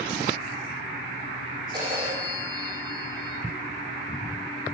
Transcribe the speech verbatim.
(no speech)